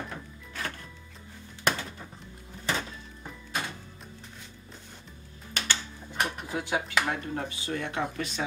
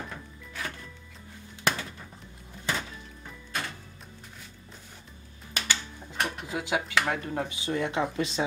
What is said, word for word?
Zo chapima do na so ya ka pusa